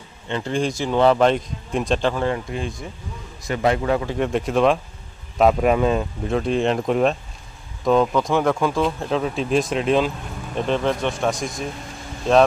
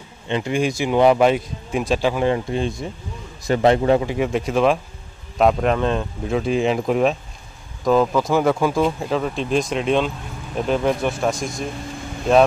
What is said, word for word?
Entry होती नुआ bike तीन चार्टा खंडे एंट्री होती से बाइक गुड़ाक टे देखीदे तापर आम भिडियोटी एंड करवा। तो प्रथम देखूँ यहाँ गोटे टीवीएस रेडियन एवं जस्ट आसी यार